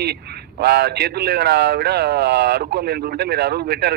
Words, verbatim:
చేతులు లేవని ఆవిడ అడుక్కొని తింటుంటే మీరు అరుగు పెట్టారు